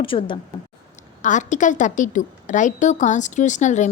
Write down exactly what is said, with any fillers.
చూద్దాం. Article thirty two right to constitutional remedy